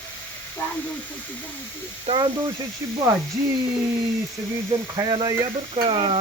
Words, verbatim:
तांदूळशाची भाजी सगळीजण खायला या बर का.